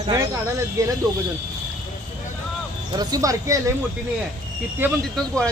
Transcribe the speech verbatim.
काढायला गेले दोघ जण. रस्सी बारकी आहे, लय मोठी नाही आहे. ती ते पण तिथंच गोळा